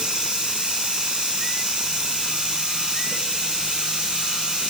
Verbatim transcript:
(no speech)